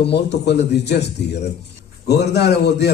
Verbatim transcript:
molto quello di gestire. Governare vuol dire